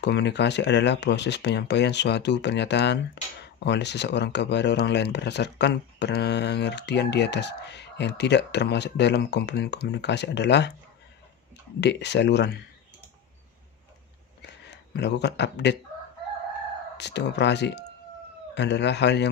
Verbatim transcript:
Komunikasi adalah proses penyampaian suatu pernyataan oleh seseorang kepada orang lain berdasarkan pengertian di atas. Yang tidak termasuk dalam komponen komunikasi adalah D. Saluran. Melakukan update sistem operasi adalah hal yang